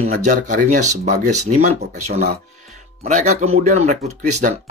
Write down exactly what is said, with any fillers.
mengejar karirnya sebagai seniman profesional. Mereka kemudian merekrut Chris dan